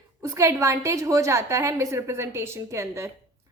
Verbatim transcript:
उसका एडवांटेज हो जाता है मिसरिप्रेजेंटेशन के अंदर।